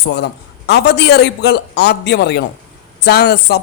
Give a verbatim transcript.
സ്വാഗതം. അവധി അറിയിപ്പുകൾ ആദ്യം അറിയണോ? ചാനൽ